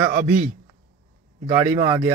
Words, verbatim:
अभी गाड़ी में आ गया।